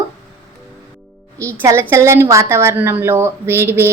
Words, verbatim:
ఈ చల్ల చల్లని వాతావరణంలో వేడి వేడి